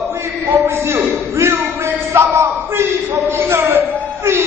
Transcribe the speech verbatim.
We promise you, we'll make Sabah free from ignorance.